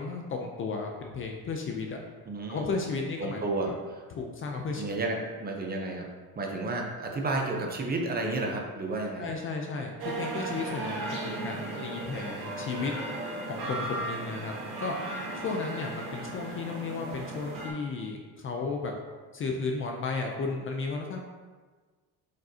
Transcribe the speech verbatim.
ตรงตัวเป็นเพลงเพื่อชีวิตอ่ะเพราะเพื่อชีวิตนี่ก็หมายถึงถูกสร้างมาเพื่อชีวิตหมายถึงยังไงครับหมายถึงว่าอธิบายเกี่ยวกับชีวิตอะไรเงี้ยเหรอครับหรือว่ายังไงใช่ใช่ใช่เพลงเพื่อชีวิตส่วนใหญ่เป็นการตีแผ่ชีวิตของคนคนหนึ่งนะครับก็ช่วงนั้นเนี่ยมันเป็นช่วงที่ต้องเรียกว่าเป็นช่วงที่เขาแบบสื่อพื้นหมอนใบอ่ะคุณมันมีค่อนข้าง